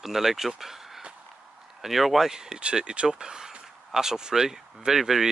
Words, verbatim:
and the legs up, and you're away. It's, it's up, hassle free, very, very